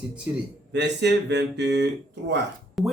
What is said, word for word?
Verset vingt-trois.